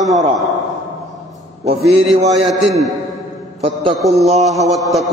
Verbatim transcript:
amara. Wa fi riwayatin fattaqullaha wattaqu